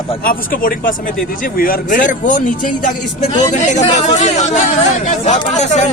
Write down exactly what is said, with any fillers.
आप उसको boarding pass हमें दे दीजिए। वी आर सर वो नीचे ही जाके इसमें दो घंटे का प्रोसेस लगा।